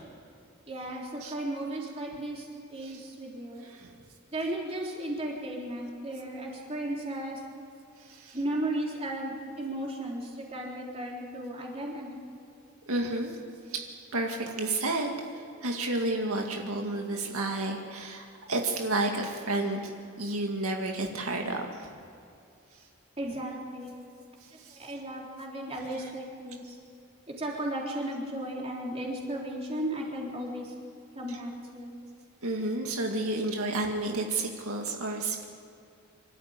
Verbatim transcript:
Yes, that's why movies like this stays with you. They're not just entertainment, they're experiences, memories, and emotions you can return to again and again. Perfectly said. A truly rewatchable movie is like it's like a friend you never get tired of. Exactly. That's why I love having a list like this. It's a collection of joy and inspiration I can always come back to. Mm-hmm. So do you enjoy animated sequels or